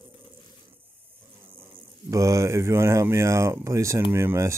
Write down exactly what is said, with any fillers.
But if you want to help me out, please send me a message.